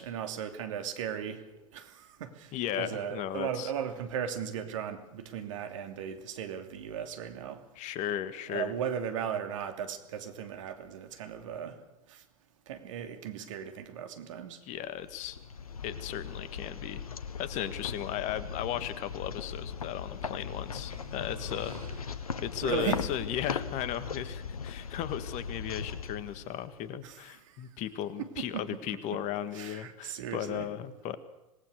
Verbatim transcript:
and also kind of scary. Yeah, uh, no, a, lot of, a lot of comparisons get drawn between that and the, the state of the U S right now. Sure, sure. Uh, whether they're valid or not, that's that's the thing that happens, and it's kind of uh, it can be scary to think about sometimes. Yeah, it's it certainly can be. That's an interesting one. I I, I watched a couple episodes of that on the plane once. Uh, it's a, it's a, really? it's a yeah. I know. It, I was like, maybe I should turn this off. You know, people, pe other people around me. Yeah. Seriously. But uh, but.